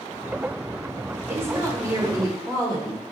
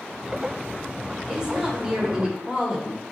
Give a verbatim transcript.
It's not mere inequality.